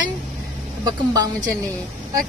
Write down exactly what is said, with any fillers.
Berkembang macam ni.